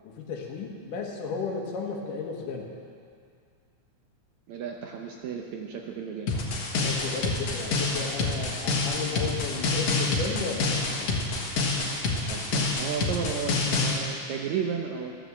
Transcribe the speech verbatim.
وفي تشويه بس هو متصنف كانه سبام. لا انت حمستني للفيلم، شكله فيلم جامد. هو طبعا تجريبا او